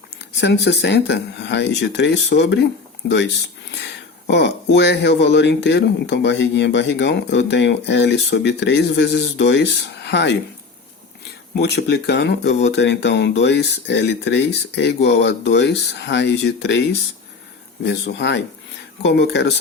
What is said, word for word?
cento e sessenta, raiz de três sobre dois. Ó, o R é o valor inteiro, então barriguinha, barrigão, eu tenho L sobre três vezes dois raio. Multiplicando, eu vou ter então dois L três é igual a dois raiz de três vezes o raio. Como eu quero